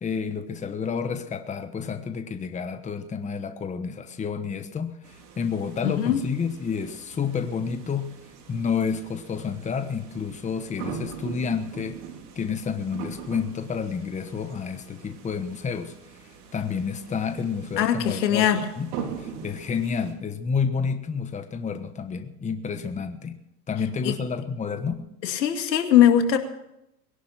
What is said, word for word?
eh, y lo que se ha logrado rescatar, pues antes de que llegara todo el tema de la colonización y esto, en Bogotá lo Ujú. consigues y es súper bonito, no es costoso entrar, incluso si eres estudiante, tienes también un descuento para el ingreso a este tipo de museos. También está el Museo de Ah, Arte qué Moderno. genial. Es genial, es muy bonito el Museo de Arte Moderno también, impresionante. ¿También te gusta el Y arte moderno? sí, sí, me gusta.